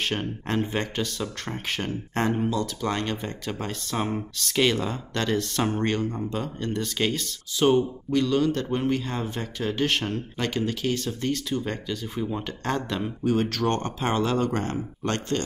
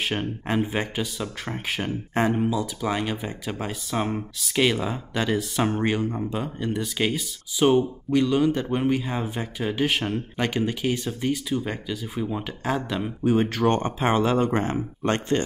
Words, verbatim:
and vector subtraction and multiplying a vector by some scalar, that is some real number in this case. So we learned that when we have vector addition, like in the case of these two vectors, if we want to add them, we would draw a parallelogram like this.